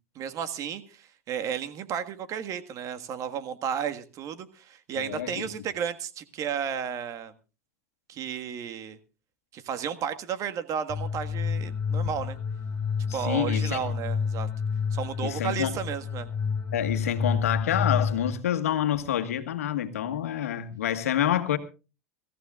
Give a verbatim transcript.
Mesmo assim, é, é Linkin Park de qualquer jeito, né? Essa nova montagem e tudo. E ainda tem os É, integrantes de, que, é, que, que faziam parte da, verdade, da, da montagem normal, né? Tipo, a sim, e original, sem, né? Exato. Só mudou e o sem, vocalista con- mesmo, né? é, e sem contar que as músicas dão uma nostalgia danada, então é, vai ser a mesma coisa.